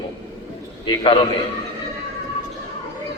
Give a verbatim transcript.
এই কারণে